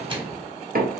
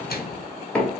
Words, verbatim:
(no speech)